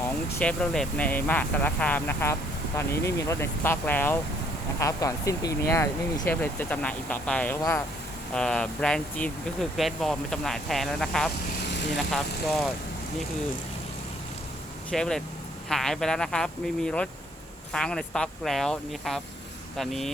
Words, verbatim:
ของเชฟโรเลตในมหาสารคามนะครับตอนนี้ไม่มีรถในสต็อกแล้วนะครับก่อนสิ้นปีนี้ไม่มีเชฟโรเลตจะจำหน่ายอีกต่อไปเพราะว่าแบรนด์จีนก็คือ Great Wall มาจำหน่ายแทนแล้วนะครับนี่นะครับก็นี่คือเชฟโรเลตหายไปแล้วนะครับไม่มีรถค้างในสต็อกแล้วนี่ครับตอนนี้